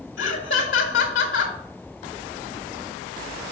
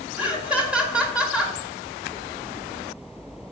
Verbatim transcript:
(no speech)